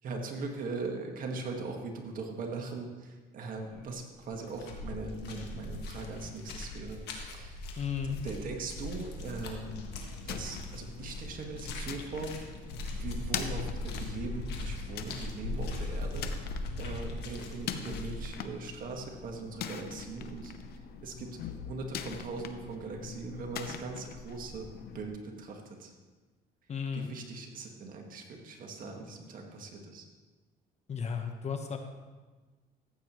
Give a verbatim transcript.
Ja, zum Glück, äh, kann ich heute auch wie du darüber lachen, ähm, was quasi auch meine meine meine Frage als Nächstes wäre. Mhm. De denkst du, ähm, dass also ich ich stelle mir das jetzt so vor, wir wohnen auf wir leben nicht wohnen, wir leben auf der Erde, äh, in in in der Milchstraße, quasi unsere Galaxie. Und es gibt Hunderte von Tausenden von Galaxien, wenn man das ganze große Bild betrachtet. Wie Mhm. wichtig ist es denn eigentlich wirklich, was da an diesem Tag passiert ist? Ja, du hast da